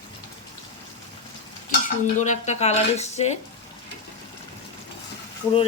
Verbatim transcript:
কি সুন্দর একটা কালার এসছে পুরো